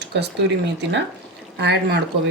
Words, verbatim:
ಕಸ್ತೂರಿ ಮೇಥಿನ add ಮಾಡ್ಕೋಬೇಕು.